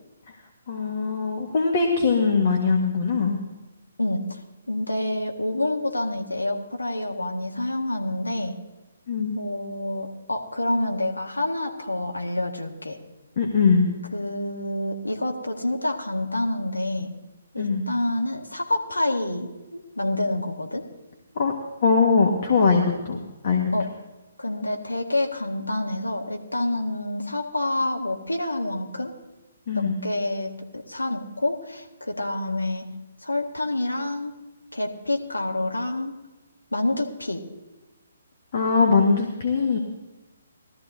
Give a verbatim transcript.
아, 홈베이킹 많이 하는구나. 응. 근데 오븐보다는 이제 에어프라이어 많이 사용하는데, 음, 어, 어, 그러면 내가 하나 더 알려줄게. 음, 음, 그, 이것도 진짜 간단한데, 음. 일단은 사과파이 만드는 거거든? 어, 어, 좋아, 이것도. 알려줘. 어, 근데 되게 간단해서, 일단은 사과 뭐 필요한 만큼 몇 음, 개 사놓고, 그 다음에 설탕이랑 계피가루랑 만두피, 아, 만두피.